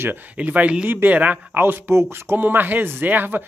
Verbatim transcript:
ele vai liberar aos poucos, como uma reserva